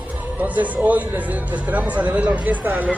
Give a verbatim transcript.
Entonces hoy les, les quedamos a deber la orquesta a los